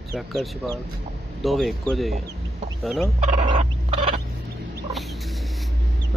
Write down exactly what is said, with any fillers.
Check कर शबाज, दो वे इक्को जे है ना।